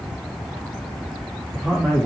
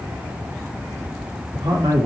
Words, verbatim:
Partner